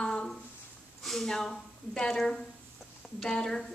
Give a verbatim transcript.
um, you know, better, better.